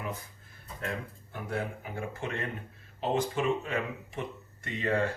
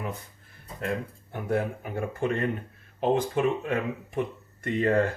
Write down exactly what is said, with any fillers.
enough, um, and then I'm gonna put in. Always put um, put the uh,